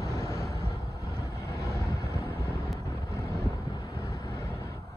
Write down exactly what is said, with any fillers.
(no speech)